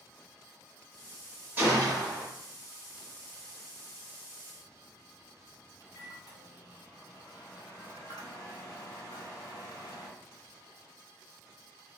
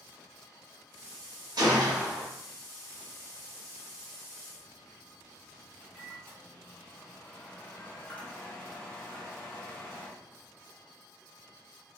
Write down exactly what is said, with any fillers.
(no speech)